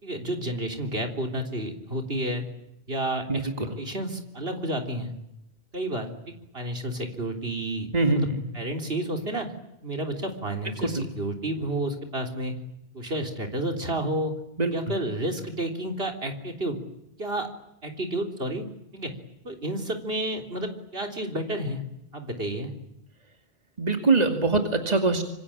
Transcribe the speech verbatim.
ठीक है, जो जनरेशन गैप होना चाहिए होती है या बिल्कुल। एक्सपेक्टेशंस अलग हो जाती हैं, कई बार एक फाइनेंशियल सिक्योरिटी हुँ, हुँ, मतलब हुँ। पेरेंट्स यही सोचते हैं ना, कि मेरा बच्चा फाइनेंशियल बिल्कुल, बिल्कुल। सिक्योरिटी हो उसके पास में, सोशल स्टेटस अच्छा हो या बिल्कुल। फिर रिस्क टेकिंग का एटीट्यूड क्या एटीट्यूड सॉरी, ठीक है? तो इन सब में मतलब क्या चीज़ बेटर है? आप बताइए? बिल्कुल, बहुत अच्छा क्वेश्चन